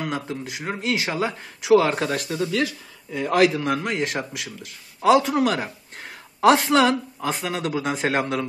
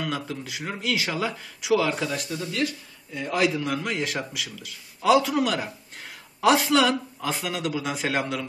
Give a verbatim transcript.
anlattığımı düşünüyorum. İnşallah çoğu arkadaşta da bir e, aydınlanma yaşatmışımdır. Altı numara. Aslan, Aslan'a da buradan selamlarım